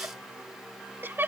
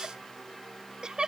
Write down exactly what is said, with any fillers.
(no speech)